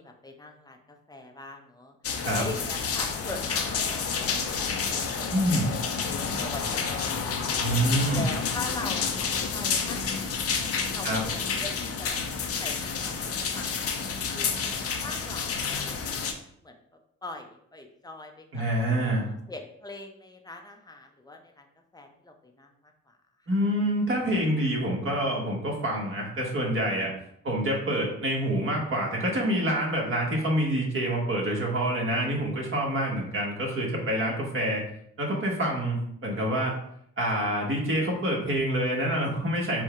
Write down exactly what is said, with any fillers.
แบบไปนั่งร้านกาแฟบ้างเนาะครัอะไรบอย่างเงี้ยค่ะส่วนอืมแล้วถ้าเราเราถ้าเราครับควรเลือกที่จะใส่น้ำหมักคือมากกว่าเหมือนแบบปล่อยปล่อยจอยไปกับอาเสียงเพลงในร้านอาหารหรือว่าในร้านกาแฟที่เราไปนั่งมากกว่าอะอืค่ะมถ้าเพลงดีผมก็ผมก็ฟังนะแต่ส่วนใหญ่อะผมจะเปิดในหูมากกว่าแต่ก็จะมีร้านแบบร้านที่เขามีดีเจมาเปิดโดยเฉพาะเลยนะอันนี้ผมก็ชอบมากเหมือนกันก็คือจะไปร้านกาแฟแล้วก็ไปฟังเหมือนกับว่าอ่าดีเจเขาเปิดเพลงเลยอันนั้นน่ะไม่ใส่